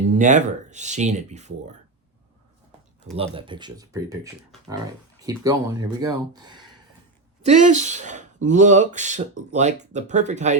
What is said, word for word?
Never seen it before. I love that picture. It's a pretty picture. All right, keep going. Here we go. This looks like the perfect height